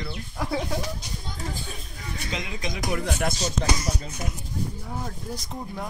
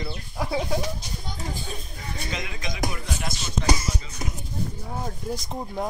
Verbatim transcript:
You know? Color, color code, dress code, yeah, dress code, man.